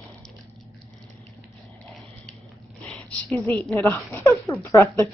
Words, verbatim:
She's eating it off of her brother.